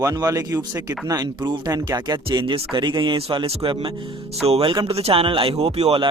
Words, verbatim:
One वाले cube से कितना इम्प्रूव्ड है एंड क्या क्या चेंजेस करी गई हैं इस वाले स्क्वेब में। So welcome to the channel, I hope you all